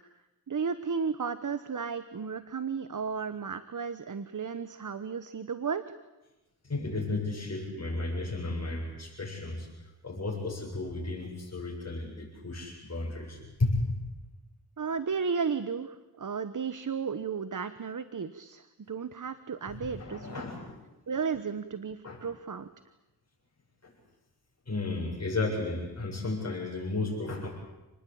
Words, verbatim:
Do you think authors like Murakami or Marquez influence how you see the world? I think it definitely shaped my imagination and my expressions of what's possible within storytelling. They push boundaries. Uh, they really do. Uh, they show you that narratives don't have to adhere to strict realism to be f- profound. Mm, exactly. And sometimes the most profound